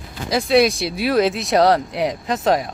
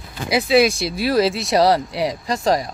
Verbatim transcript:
에스엘씨 뉴 에디션 예, 폈어요.